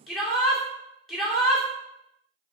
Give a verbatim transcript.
Get off! Get off!